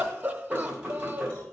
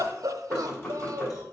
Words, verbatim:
(no speech)